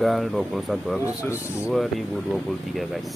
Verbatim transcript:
tanggal dua puluh satu Agustus dua ribu dua puluh tiga guys.